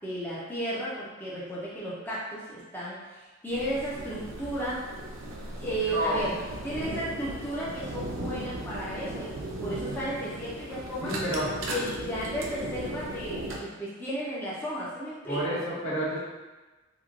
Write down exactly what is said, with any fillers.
de la tierra, porque recuerde que los cactus están, tienen esa estructura, eh, a ver, tienen esa estructura que son buenas para eso, por eso están en el desierto y ya toman de grandes reservas de, que tienen en las hojas, ¿sí me explico? Por eso, pero